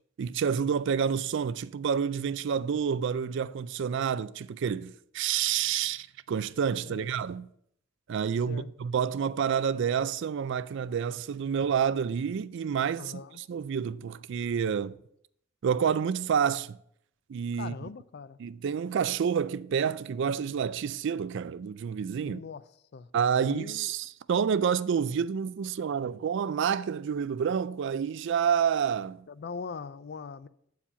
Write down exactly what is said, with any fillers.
e que te ajudam a pegar no sono, tipo barulho de ventilador, barulho de ar-condicionado, tipo aquele constante, tá ligado? Aí eu, bo- eu Certo. boto uma parada dessa, uma máquina dessa do meu lado ali e mais esse Aham. negócio no ouvido, porque eu acordo muito fácil. E, Caramba, cara. e tem um cachorro aqui perto que gosta de latir cedo, cara, do- de um vizinho. Nossa. Aí Aí. só o negócio do ouvido não funciona. Com a máquina de ruído branco, aí já. Já dá uma, uma